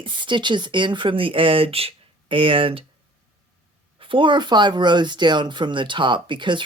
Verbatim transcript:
stitches in from the edge and four or five rows down from the top, because